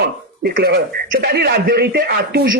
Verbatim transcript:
éclaireur. C'est-à-dire la vérité a toujours